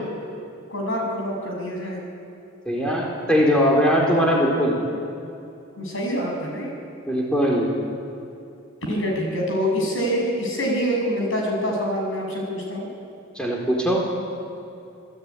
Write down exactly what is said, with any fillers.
कोणार्क को लॉक कर दिया जाए। तो यार सही जवाब है यार तुम्हारा, बिल्कुल सही जवाब है भाई। बिल्कुल। ठीक है ठीक है, तो इससे इससे ही एक मिलता जुलता सवाल मैं आपसे पूछता हूँ। चलो पूछो।